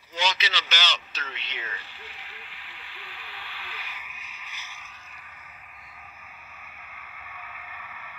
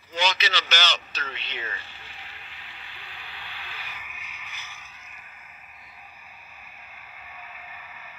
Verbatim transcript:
walking about through here.